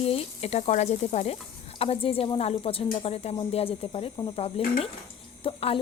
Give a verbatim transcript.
দিয়েই এটা করা যেতে পারে, আবার যে যেমন আলু পছন্দ করে তেমন দেওয়া যেতে পারে, কোনো প্রবলেম নেই। তো আলু